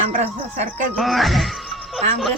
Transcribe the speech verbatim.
आमरस सारखं दूध आलं आमरस